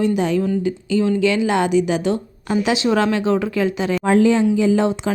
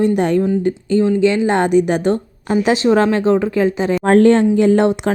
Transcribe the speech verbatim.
ಇಂದ ಇವನ್ ಇವನ್ಗೇನ್ಲ ಆದಿದ್ದದು ಅಂತ ಶಿವರಾಮೇಗೌಡರು ಕೇಳ್ತಾರೆ. ಮಳ್ಳಿ ಹಂಗೆಲ್ಲ ಉತ್ಕೊಂಡು